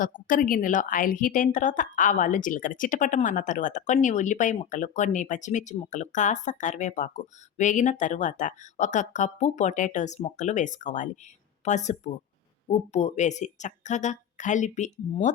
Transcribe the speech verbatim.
ఒక కుక్కర్ గిన్నెలో oil heat అయిన తర్వాత ఆవాలు జీలకర్ర చిటపటం అన్న తర్వాత కొన్ని ఉల్లిపాయ ముక్కలు, కొన్ని పచ్చిమిర్చి ముక్కలు, కాస్త కరివేపాకు వేగిన తరువాత ఒక కప్పు పొటాటోస్ ముక్కలు వేసుకోవాలి. పసుపు, ఉప్పు వేసి చక్కగా కలిపి మూత